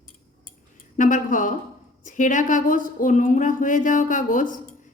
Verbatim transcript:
number ঘ, ছেঁড়া কাগজ ও নোংরা হয়ে যাওয়া কাগজ